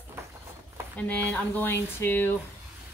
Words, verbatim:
And then I'm going to